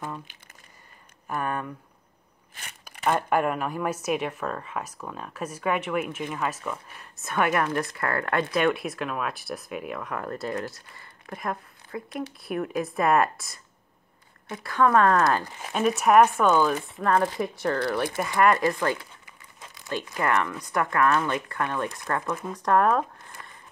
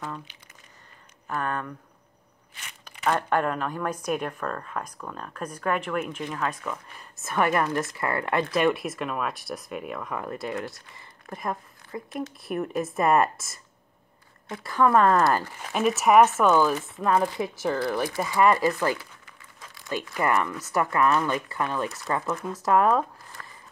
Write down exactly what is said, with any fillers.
Um, um, I, I don't know. He might stay there for high school now because he's graduating junior high school. So I got him this card. I doubt he's going to watch this video. I highly doubt it. But how freaking cute is that? Like, come on. And the tassel is not a picture. Like, the hat is, like, like um, stuck on, like, kind of like scrapbooking style.